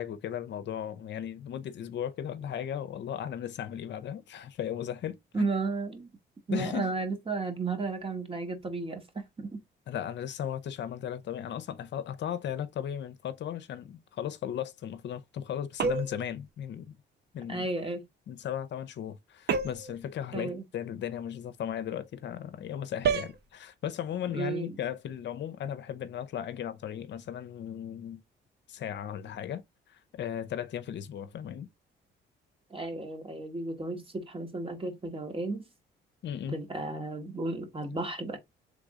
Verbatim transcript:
وكده الموضوع يعني لمدة أسبوع كده ولا حاجة، والله أعلم لسه هعمل إيه بعدها. فهي مسهل. ما ما انا لسه النهارده راجعه من العلاج الطبيعي اصلا. لا أنا لسه ما رحتش عملت علاج طبيعي، أنا أصلا قف- قطعت علاج طبيعي من فترة عشان خلاص خلصت، المفروض أنا كنت مخلص بس ده من زمان، من من ايوه ايوه من سبع تمن شهور. بس الفكرة ايوه. لقيت الدنيا مش ظابطة معايا دلوقتي، فيا مسهل يعني. بس عموما يعني أمم. ك- في العموم أنا بحب إن أنا أطلع أجري على الطريق مثلا ساعة ولا حاجة، آه، تلات أيام في الأسبوع، فاهمين؟ ايوه ايوه ايوه، دي بتقعد الصبح مثلا بقى كده في روقان، م- م. تبقى بم- على البحر بقى،